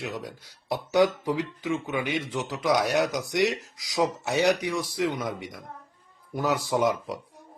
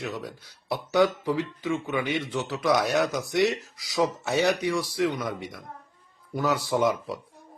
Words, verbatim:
সাক্ষী হবেন। অর্থাৎ পবিত্র কোরআনের যতটা আয়াত আছে সব আয়াতই হচ্ছে উনার বিধান, উনার চলার পথ।